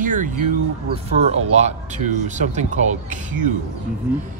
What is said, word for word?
hear you refer a lot to something called Q. Mm-hmm.